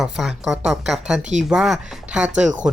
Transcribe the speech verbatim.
ฟังก็ตอบกลับทันทีว่าถ้าเจอคน